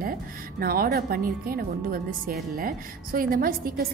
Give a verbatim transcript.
நான் ஆர்டர் பண்ணியிருக்கேன், எனக்கு கொண்டு வந்து சேரல. ஸோ இந்த மாதிரி ஸ்டிக்கர்ஸ்